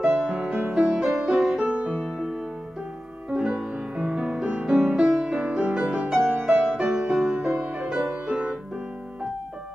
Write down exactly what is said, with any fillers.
(no speech)